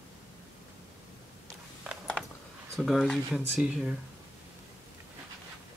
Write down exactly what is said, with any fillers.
So guys, you can see here